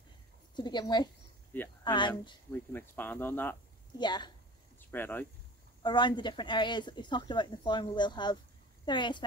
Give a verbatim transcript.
to begin with. Yeah, and, and then we can expand on that. Yeah. Spread out. Around the different areas that we've talked about in the forum, we will have various